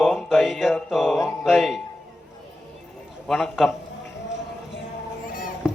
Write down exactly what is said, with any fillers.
ஓம் தையத்தோம் தை. வணக்கம்.